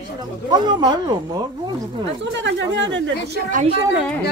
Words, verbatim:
한번 말로 뭐 누굴 붙여? 소맥 한잔 해야 되는데 안 시원해.